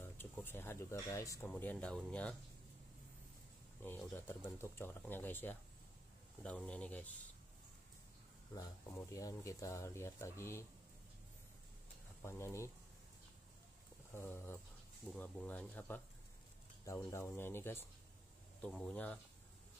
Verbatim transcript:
cukup sehat juga guys. Kemudian daunnya nih udah terbentuk coraknya guys ya, daunnya nih guys. Nah kemudian kita lihat lagi apanya nih, e, bunga-bunganya apa, daun-daunnya ini guys, tumbuhnya